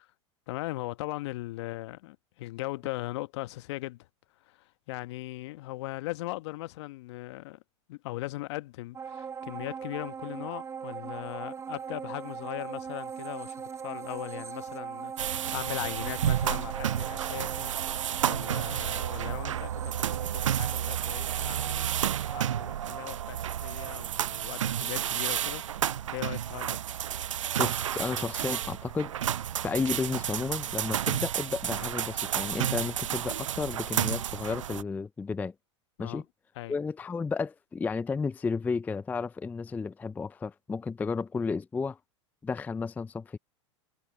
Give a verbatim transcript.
تمام. هو طبعا ال- الجودة نقطة أساسية جدا. يعني هو لازم أقدر مثلا آه، أو لازم أقدم كميات كبيرة من كل نوع، ولا أبدأ بحجم صغير مثلا كده وأشوف التفاعل الأول؟ يعني مثلا أعمل عينات مثلا وأقدم أشياء، ولا ولا لو أنا متأكد مثلا إن هو بيبقى معايا نتائج كويسة أعمل اللي هو تأسيسية وأقدم كميات كبيرة وكده؟ إيه رأيك في الحوار ده؟ بص، انا شخصيا اعتقد في اي بزنس عموما لما تبدا ابدا بحاجه بسيطه. يعني انت ممكن تبدا اكتر بكميات صغيره في ال- في البدايه. ماشي. أه. أيوة. وتحاول بقى ت- يعني تعمل سيرفي كده، تعرف ايه الناس اللي بتحبه اكتر. ممكن تجرب كل اسبوع، تدخل مثلا صنف